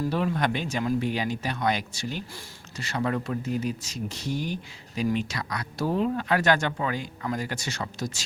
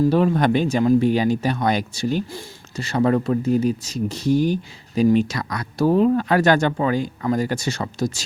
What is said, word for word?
সুন্দরভাবে, যেমন বিরিয়ানিতে হয় অ্যাকচুয়ালি। তো সবার উপর দিয়ে দিচ্ছি ঘি, দেন মিঠা আতর আর যা যা পরে আমাদের কাছে সব তো